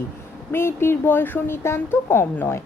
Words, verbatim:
মেয়েটির বয়সও নিতান্ত কম নয়।